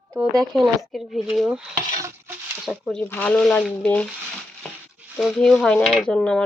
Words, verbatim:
তো দেখেন আজকের ভিডিও, আশা করি ভালো লাগবে। তো ভিউ হয় না, এই জন্য আমার